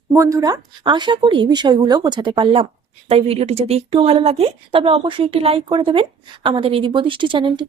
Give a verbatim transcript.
বন্ধুরা, আশা করি বিষয়গুলো বোঝাতে পারলাম। তাই ভিডিওটি যদি একটু ভালো লাগে তবে অবশ্যই একটি লাইক করে দেবেন। আমাদের এই দিব্যদৃষ্টি চ্যানেলটি